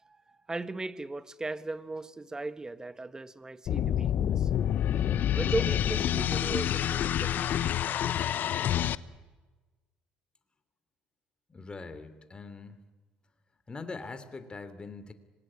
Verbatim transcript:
Ultimately, what scares them most is the idea that others might see the weakness. When the weakness is universal, Right. And another aspect I've been thinking